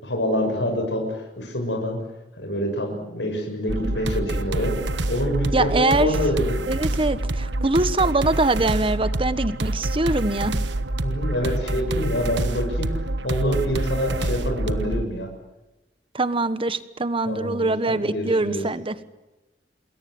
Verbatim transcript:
Havalar daha da tam ısınmadan hani böyle tam mevsiminde gitmeye çalışayım oraya. Onun bir Ya eğer evet evet bulursan bana da haber ver. Bak ben de gitmek istiyorum ya. Evet şey yapayım ya ben bir bakayım. Onu bir sana şey yaparım gönderirim ya. Tamamdır. Tamamdır olur Tamamdır. haber Hadi bekliyorum görüşürüz. senden.